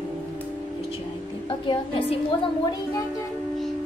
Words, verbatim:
Cho trái tim. Ok, nghệ sĩ múa ra múa đi nhanh nhanh.